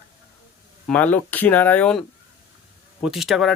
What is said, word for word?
মা লক্ষ্মী নারায়ণ প্রতিষ্ঠা করার